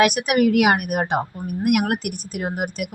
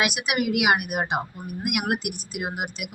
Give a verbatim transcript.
ആഴ്ചത്തെ വീഡിയോ ആണിത് കേട്ടോ. അപ്പം ഇന്ന് ഞങ്ങൾ തിരിച്ച് തിരുവനന്തപുരത്തേക്ക്